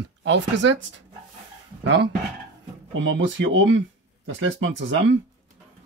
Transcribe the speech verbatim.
aufgesetzt. Ja. Und man muss hier oben, das lässt man zusammen